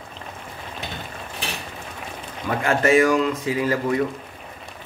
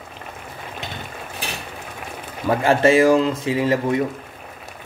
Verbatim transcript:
Mag-add tayong siling labuyo.